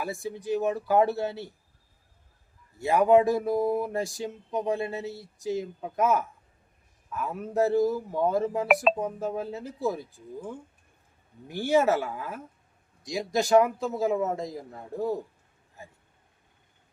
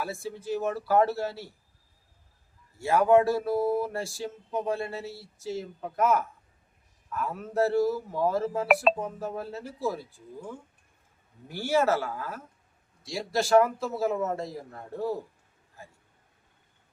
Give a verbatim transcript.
ఆలస్యం చేయవాడు కాడు గాని ఎవడును నశింపవలెనని ఇచ్చేయింపక అందరూ మారు మనసు పొందవలెనని కోరుచు మీ ఎడల దీర్ఘశాంతము గలవాడై ఉన్నాడు.